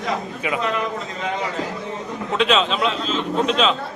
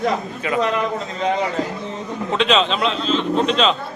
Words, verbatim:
പൊട്ടിച്ചോ നമ്മളെ പൊട്ടിച്ചോ